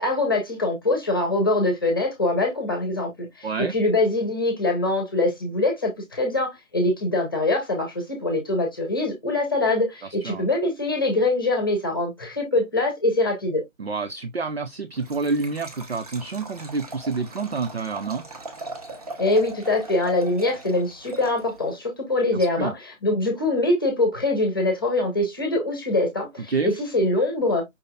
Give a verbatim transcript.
aromatiques en pot sur un rebord de fenêtre ou un balcon, par exemple. Et Ouais. puis le basilic, la menthe ou la ciboulette, ça pousse très bien. Et les kits d'intérieur, ça marche aussi pour les tomates cerises ou la salade. Bien Et tu peux sûr. même essayer les graines germées, ça rend très peu de place et c'est rapide. Bon, super, merci. Puis pour la lumière, faut faire attention quand on fait pousser des plantes à l'intérieur, non? Eh oui, tout à fait, hein, la lumière, c'est même super important, surtout pour les Bien herbes, hein. sûr. Donc, du coup, mets tes pots près d'une fenêtre orientée sud ou sud-est, hein. Ok. Et si c'est l'ombre,